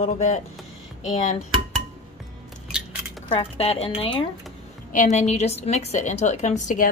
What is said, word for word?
a little bit and crack that in there. And then you just mix it until it comes together.